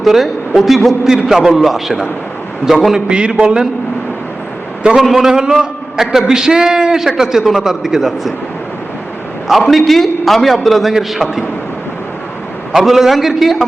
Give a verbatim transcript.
ভিতরে অতিভক্তির প্রাবল্য আসে না। যখন পীর বললেন তখন মনে হলো একটা বিশেষ একটা চেতনা তার দিকে যাচ্ছে। আপনি কি? আমি আব্দুল্লাহ জাহাঙ্গীরের সাথী। আব্দুল্লাহ জাহাঙ্গীর কি?